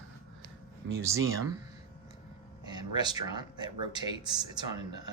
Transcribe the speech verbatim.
museum and restaurant that rotates. It's on